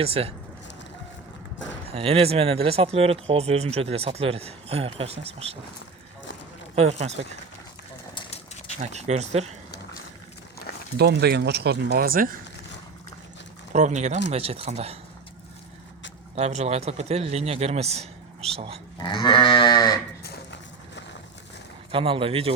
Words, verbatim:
Enesi menен деле сатылып берет, кооз өзүнчө деле сатылып берет. Кой бер койсоңуз, машалла. Кой бер койсоңуз бек. Мына көрүңүздөр. Дон деген кочкордун баласы. Пробниги да, мындайча айтканда. Дагы бир жолу айтылып кетели, линия кирмес, машалла. Каналда видео